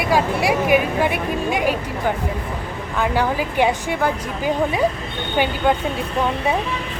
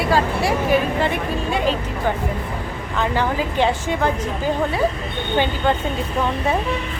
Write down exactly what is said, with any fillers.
কাটলে ক্রেডিট কার্ডে কিনলে এইটিন পার্সেন্ট, আর না হলে ক্যাশে বা জিপে হলে টোয়েন্টি পার্সেন্ট ডিসকাউন্ট দেয়।